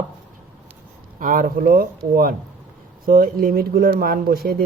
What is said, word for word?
আর হলো one. So লিমিটগুলোর মান বসিয়ে